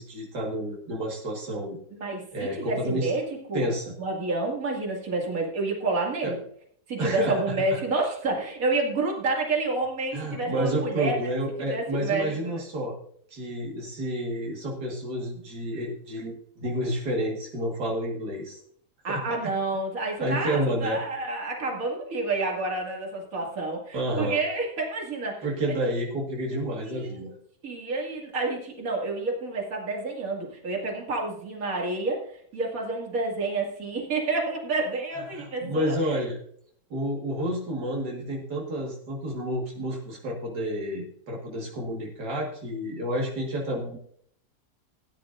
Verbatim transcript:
de estar num- numa situação Mas se é, tivesse completamente médico tensa. no avião, imagina se tivesse um médico, eu ia colar nele. É, Se tivesse algum médico, nossa, eu ia grudar naquele homem, se tivesse Mas uma o mulher, né? Se problema é, tivesse um mas médico, imagina né? só que se são pessoas de, de línguas diferentes que não falam inglês. Ah, ah, não. Aí você Aí tá, você ferrou, né? tá acabando comigo aí agora, né, nessa situação. Porque, Aham. imagina, Porque daí complica demais a vida. e aí a gente. Não, eu ia conversar desenhando. Eu ia pegar um pauzinho na areia, ia fazer uns desenhos assim, um desenho assim de Mas pessoa. olha, o, o rosto humano ele tem tantas, tantos mús- músculos para poder, para poder se comunicar que eu acho que a gente já está